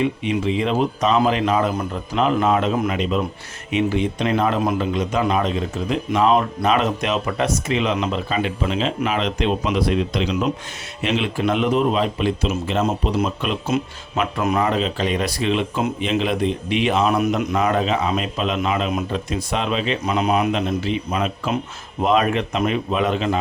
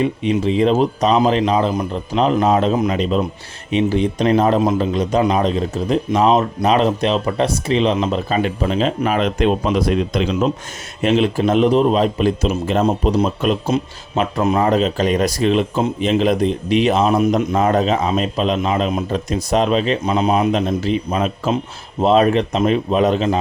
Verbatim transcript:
இன்று இரவு தாமரை நாடகமன்றத்தினால் நாடகம் நடைபெறும். இன்று இத்தனை நாடகமன்றங்களுக்கு தான் நாடகம் இருக்கிறது. நாடகம் தேவைப்பட்ட ஸ்க்ரீன்ல நம்பர் கான்டாக்ட் பண்ணுங்கள். நாடகத்தை ஒப்பந்தம் செய்து தருகின்றோம். எங்களுக்கு நல்லதொரு வாய்ப்பளித்தரும் கிராம பொதுமக்களுக்கும் மற்றும் நாடக கலை ரசிகர்களுக்கும் எங்களது டி ஆனந்தன் நாடக அமைப்பாளர் நாடகமன்றத்தின் சார்பாக மனமார்ந்த நன்றி. வணக்கம். வாழ்க தமிழ், வளர்க.